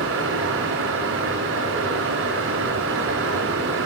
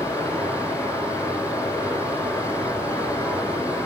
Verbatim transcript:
(no speech)